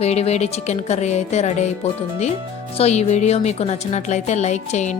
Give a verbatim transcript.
వేడి వేడి chicken curry అయితే రెడీ అయిపోతుంది. సో ఈ వీడియో మీకు నచ్చినట్లయితే లైక్ చేయండి.